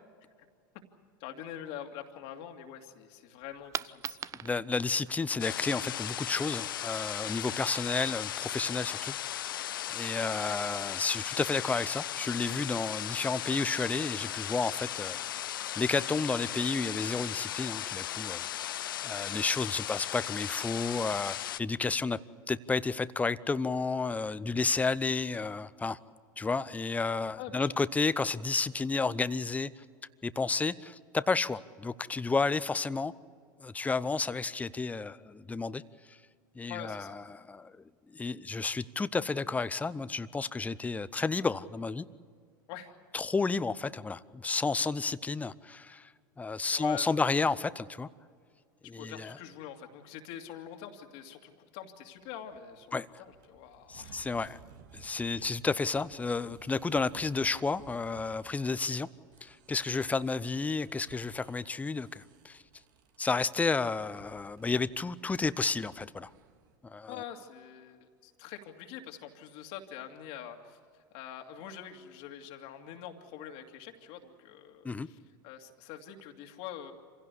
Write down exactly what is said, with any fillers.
J'aurais bien aimé l'a l'apprendre avant, mais ouais, c'est c'est vraiment une question de discipline. La la discipline, c'est la clé en fait pour beaucoup de choses, heu, au niveau personnel, heu, professionnel surtout et heu, je suis tout à fait d'accord avec ça. Je l'ai vu dans différents pays où je suis allé et j'ai pu voir en fait, heu, l'hécatombe dans les pays où il y avait zéro discipline, hein, tout d'un coup, heu heu, les choses ne se passent pas comme il faut, heu, l'éducation n'a peut-être pas été faite correctement, heu, du laisser aller, heu, enfin, tu vois? Et heu, Ouais, d'un bien autre sûr. côté, quand c'est discipliné, organisé et pensé, tu as pas le choix. Donc tu dois aller forcément, heu, tu avances avec ce qui a été, heu, demandé et heu Ouais, c'est ça. et je suis tout à fait d'accord avec ça. Moi, je pense que j'ai été, heu, très libre dans ma vie, Ouais, trop libre en fait, voilà, sans sans discipline, heu, sans ouais, sans non, barrière en fait, tu vois? je pouvais Et faire tout ce heu, que je voulais, en fait. Donc c'était sur le long terme, c'était surtout le court terme, c'était super, hein, mais sur le ouais, long terme, je fais: «Waouh!» c'est vrai. C'est c'est tout à fait ça. C'est, heu, tout d'un coup dans la prise de choix, heu, prise de décision, qu'est-ce que je vais faire de ma vie? Qu'est-ce que je vais faire comme études? Que ça restait, heu, bah, il y avait tout tout était possible en fait, voilà. Heu, Ah, c'est c'est très compliqué parce qu'en plus de ça, tu es amené à à moi, j'avais j'avais j'avais un énorme problème avec l'échec, tu vois? Donc heu mmh mh. heu, ç ça faisait que des fois,